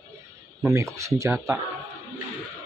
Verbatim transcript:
memikul senjata.